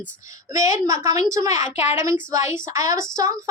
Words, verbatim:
where my, coming to my academics wise, I have a strong